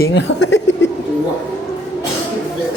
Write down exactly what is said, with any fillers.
ทิ้งเลย